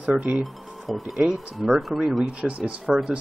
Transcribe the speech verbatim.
thirty forty-eight, Mercury reaches its furthest